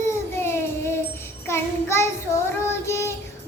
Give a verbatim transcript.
கண்கள் சொருகி